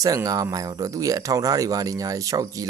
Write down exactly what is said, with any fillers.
ဆက်ငါးမိုင်တော့သူ့ရဲ့အထောက်ထားတွေပါနေညာရှောက်ကြည့်